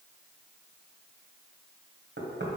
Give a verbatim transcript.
(no speech)